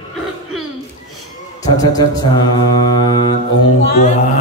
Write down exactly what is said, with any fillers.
Cha cha cha cha. Oh wow.